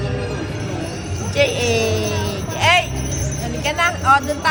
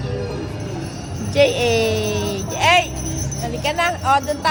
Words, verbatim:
J A. Ay! Halika na. O, dun tayo.